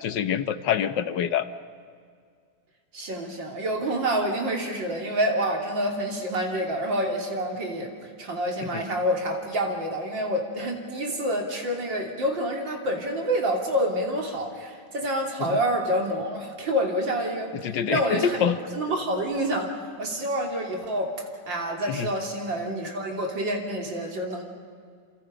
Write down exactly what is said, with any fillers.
就是原本它原本的味道。行行，有空的话我一定会试试的，因为哇，真的很喜欢这个，然后也希望可以尝到一些马来西亚肉茶不一样的味道。因为我第一次吃那个，有可能是它本身的味道做的没那么好，再加上草药味比较浓，给我留下了一个对对对，让我留下不是那么好的印象。我希望就是以后，哎呀，再吃到新的，你说你给我推荐这些，就能